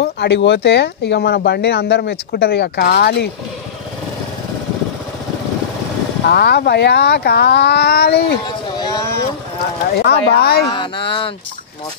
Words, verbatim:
అడిగి పోతే ఇక మన బండిని అందరు మెచ్చుకుంటారు ఇక ఖాళీ ఆ భయా ఖాళీ బాయ్